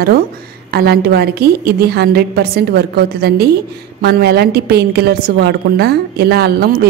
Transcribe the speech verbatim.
అలాంటి వారికి ఇది హండ్రెడ్ పర్సెంట్ వర్క్ అవుతుందండి. మనం ఎలాంటి పెయిన్ కిల్లర్స్ వాడకుండా ఇలా అల్లం